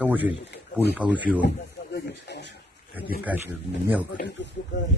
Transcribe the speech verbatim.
Очень пулю получил он. Эти пять мелко.